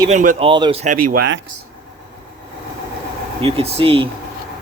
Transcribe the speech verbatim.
Even with all those heavy whacks, you could see